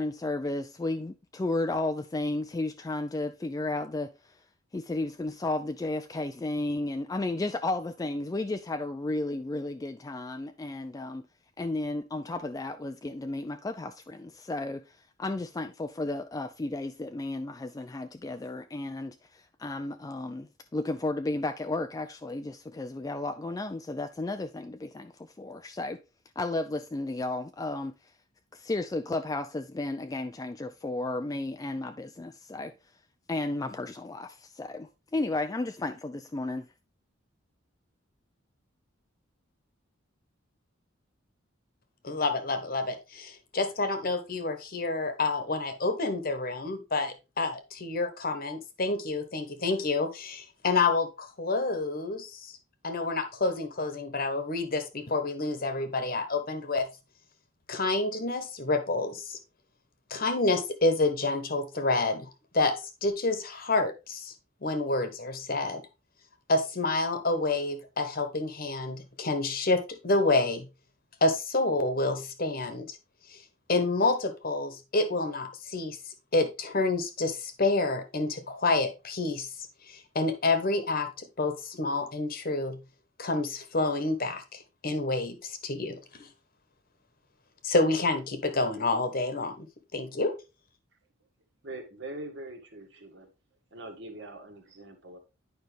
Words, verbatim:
service. We toured all the things. He was trying to figure out the, he said he was going to solve the J F K thing. And I mean, just all the things. We just had a really, really good time. And, um, and then on top of that was getting to meet my Clubhouse friends. So I'm just thankful for the uh, few days that me and my husband had together. And I'm um, looking forward to being back at work, actually, just because we got a lot going on. So that's another thing to be thankful for. So I love listening to y'all. Um, seriously, Clubhouse has been a game changer for me and my business, so, and my personal life. So anyway, I'm just thankful this morning. Love it, love it, love it. Jessica, I don't know if you were here uh, when I opened the room, but uh, to your comments, thank you, thank you, thank you. And I will close. I know we're not closing, closing, but I will read this before we lose everybody. I opened with kindness ripples. Kindness is a gentle thread that stitches hearts when words are said. A smile, a wave, a helping hand can shift the way a soul will stand. In multiples, it will not cease. It turns despair into quiet peace. And every act, both small and true, comes flowing back in waves to you. So we kind of keep it going all day long. Thank you. Very, very, very true, Sheila. And I'll give you an example